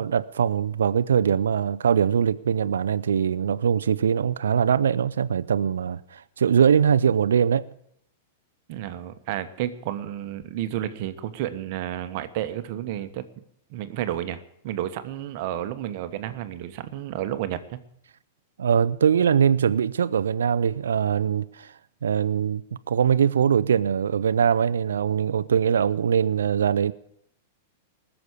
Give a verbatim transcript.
đặt phòng vào cái thời điểm mà cao điểm du lịch bên Nhật Bản này thì nó dùng chi phí nó cũng khá là đắt đấy, nó sẽ phải tầm à, triệu rưỡi đến hai triệu một đêm đấy. Ờ, à cái còn đi du lịch thì câu chuyện à, ngoại tệ các thứ thì tất mình cũng phải đổi nhỉ, mình đổi sẵn ở lúc mình ở Việt Nam là mình đổi sẵn ở lúc ở Nhật nhé. Ờ, tôi nghĩ là nên chuẩn bị trước ở Việt Nam đi. Ờ, ờ, có có mấy cái phố đổi tiền ở ở Việt Nam ấy, nên là ông, tôi nghĩ là ông cũng nên ờ, ra đấy